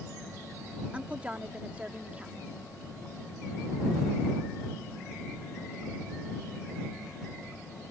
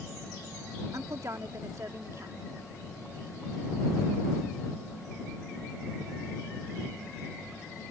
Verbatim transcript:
Uncle John had been observing the captain.